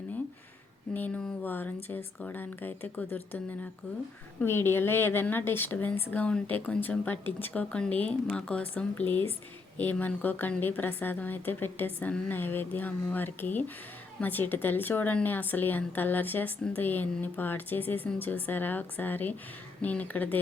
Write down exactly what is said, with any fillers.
నేను వారం చేసుకోవడానికి అయితే కుదురుతుంది నాకు. వీడియోలో ఏదైనా డిస్టర్బెన్స్గా ఉంటే కొంచెం పట్టించుకోకండి మా కోసం ప్లీజ్, ఏమనుకోకండి. ప్రసాదం అయితే పెట్టేశాను నైవేద్యం అమ్మవారికి. మా చిట్టి తల్లి చూడండి అసలు ఎంత అల్లరి చేస్తుందో, ఎన్ని పాడు చేసేసింది చూసారా ఒకసారి. నేను ఇక్కడ